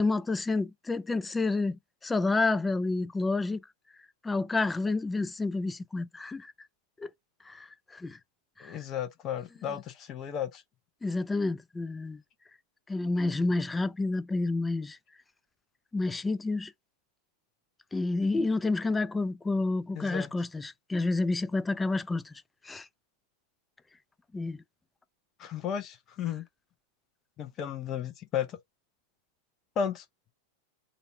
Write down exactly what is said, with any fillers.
a malta sente, te- tente ser saudável e ecológico, pá, o carro ven- vence sempre a bicicleta. Exato, claro, dá outras possibilidades. Exatamente. eh, que é mais, mais rápido, dá para ir mais, mais sítios e, e não temos que andar com, com- com o carro às Exato. costas, que às vezes a bicicleta acaba às costas. É, Pois, depende da bicicleta. Pronto,